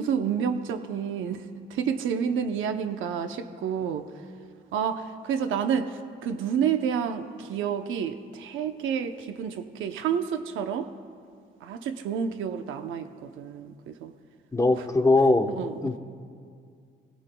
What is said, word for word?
무슨 운명적인 되게 재밌는 이야기인가 싶고, 아 그래서 나는 그 눈에 대한 기억이 되게 기분 좋게 향수처럼 아주 좋은 기억으로 남아있거든. 그래서 너 그거 어.